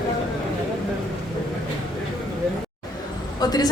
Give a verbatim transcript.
ഒത്തിരി